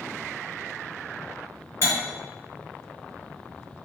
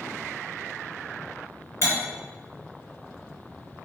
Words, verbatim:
(no speech)